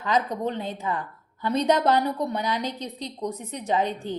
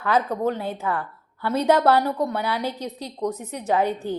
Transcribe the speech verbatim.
हार कबूल नहीं था। हमीदा बानो को मनाने की उसकी कोशिशें जारी थी,